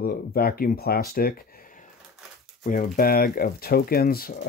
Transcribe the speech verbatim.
vacuum plastic. We have a bag of tokens.